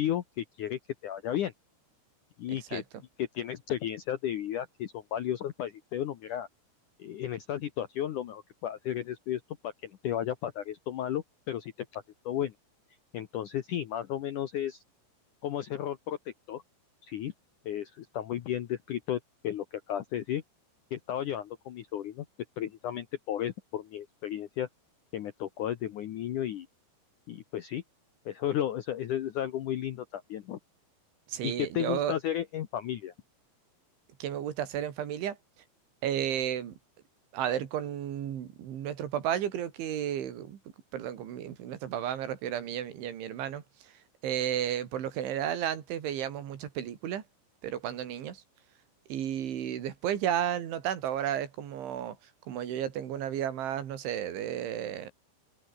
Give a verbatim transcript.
tío que quiere que te vaya bien y que, y que tiene experiencias de vida que son valiosas para decirte, bueno, mira, en esta situación lo mejor que puedes hacer es esto y esto para que no te vaya a pasar esto malo, pero sí te pase esto bueno. Entonces sí, más o menos es como ese rol protector, sí, es, está muy bien descrito en lo que acabas de decir, que he estado llevando con mis sobrinos, pues precisamente por eso, por mi experiencia que me tocó desde muy niño y, y pues sí, eso es, lo, eso, eso es algo muy lindo también, ¿no? Sí, ¿y qué te yo, gusta hacer en familia? ¿Qué me gusta hacer en familia? Eh, a ver, con nuestros papás yo creo que, perdón, con mi, nuestro papá me refiero a mí y a mi, y a mi hermano, eh, por lo general antes veíamos muchas películas, pero cuando niños, y después ya no tanto, ahora es como, como yo ya tengo una vida más, no sé, de